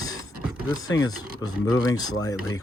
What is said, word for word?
this thing is was moving slightly.